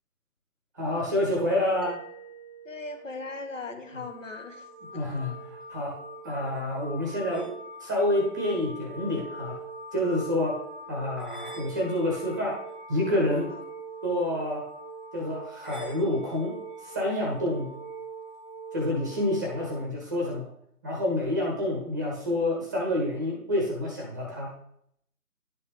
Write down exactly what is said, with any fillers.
好，休息回来了。对，回来了，你好吗？啊，好啊、呃，我们现在稍微变一点点啊，就是说啊、呃，我先做个示范，一个人做就是海陆空三样动物，就是你心里想到什么你就说什么，然后每一样动物你要说三个原因为什么想到它。